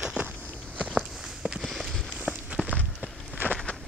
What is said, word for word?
(no speech)